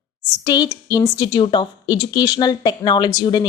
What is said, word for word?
state institute of educational ടെക്നോളജിയുടെ